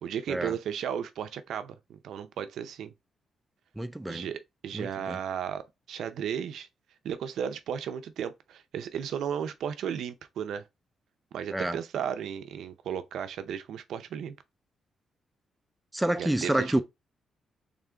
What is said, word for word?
O dia que a empresa É, fechar, o esporte acaba. Então não pode ser assim. muito bem, Já, muito bem. já xadrez, ele é considerado esporte há muito tempo. Ele só não é um esporte olímpico, né? Mas até É. pensaram em, em colocar xadrez como esporte olímpico. Será Já que, será teve. que o